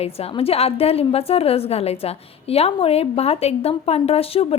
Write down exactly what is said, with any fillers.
म्हणजे अर्ध्या लिंबाचा रस घालायचा. यामुळे भात एकदम पांढरा शुभ्र